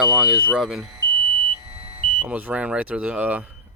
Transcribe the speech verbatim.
How long is rubbing? Almost ran right through the uh,